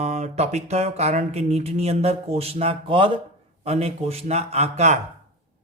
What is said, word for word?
topic થયો, કારણ કે નીટની અંદર કોષના કદ અને કોષના આકાર